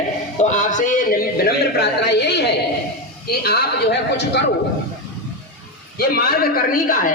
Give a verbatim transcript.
तो आपसे ये विनम्र प्रार्थना यही है कि आप जो है कुछ करो, ये मार्ग करनी का है।